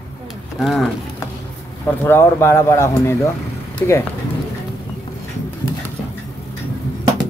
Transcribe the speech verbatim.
हाँ, पर थोड़ा और बड़ा बड़ा होने दो, ठीक है।